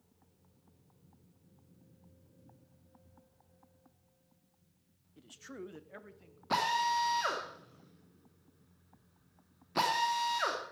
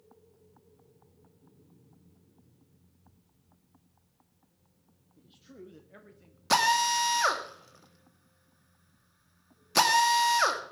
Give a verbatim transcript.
It is true that everything...